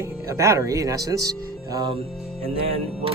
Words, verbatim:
a battery in essence, um, and then we'll